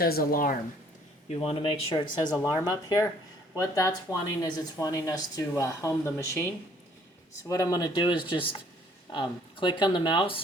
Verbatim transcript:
says alarm. You want to make sure it says alarm up here. What that's wanting is it's wanting us to uh, home the machine. So what I'm going to do is just um, click on the mouse,